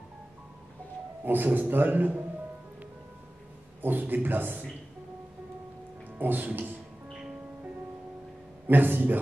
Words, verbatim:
On s'installe, on se déplace, on se lit. Merci Bernard.